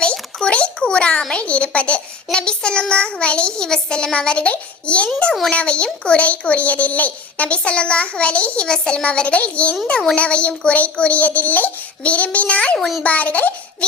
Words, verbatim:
குறை கூறாமல் இருப்பது. நபி ஸல்லல்லாஹு அலைஹி வஸல்லம் அவர்கள் எந்த உணவையும் குறை கூறியதில்லை. நபி ஸல்லல்லாஹு அலைஹி வஸல்லம் அவர்கள் எந்த உணவையும் குறை கூறியதில்லை. விரும்பினால் உண்பார்கள்,